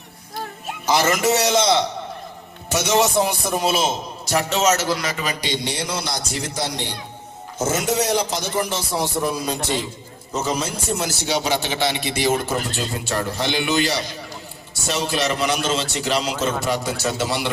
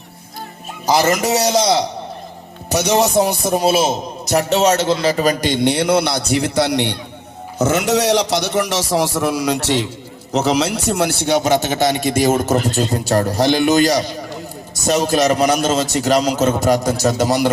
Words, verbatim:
ఆ రెండు వేల పదవ సంవత్సరములో చెడ్డవాడుగా ఉన్నటువంటి నేను నా జీవితాన్ని రెండు వేల పదకొండవ సంవత్సరం నుంచి ఒక మంచి మనిషిగా బ్రతకటానికి దేవుడు కృప చూపించాడు. హల్లెలూయా. సేవకులారా, మనందరం వచ్చి గ్రామం కొరకు ప్రార్థన చేద్దాం. అందరం